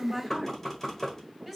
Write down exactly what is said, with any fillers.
by heart.